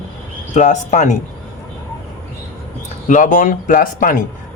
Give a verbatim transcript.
plus পানি, লবণ plus পানি